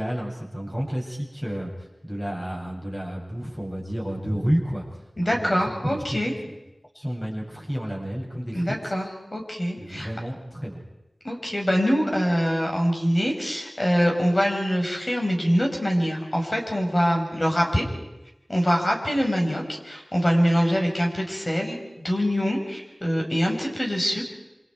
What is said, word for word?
C'est un grand classique de la, de la bouffe, on va dire, de rue, quoi. D'accord, ok. Une portion de manioc frit en lamelles, comme des frites. D'accord, ok. Vraiment très bon. Ok, bah nous, euh, en Guinée, euh, on va le frire, mais d'une autre manière. En fait, on va le râper. On va râper le manioc. On va le mélanger avec un peu de sel, d'oignon euh, et un petit peu de sucre.